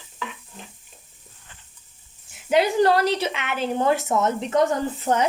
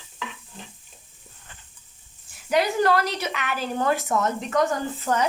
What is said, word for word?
There is no need to add any more salt because on first